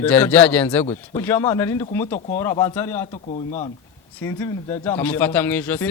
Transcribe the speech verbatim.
byari byagenze gute ujama narindi kumutokora abanza ari atoko imana sinzi ibintu bya byamuje kamufata mu ijosi